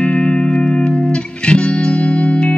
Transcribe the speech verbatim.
(no speech)